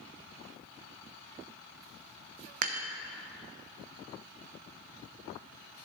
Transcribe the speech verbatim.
(no speech)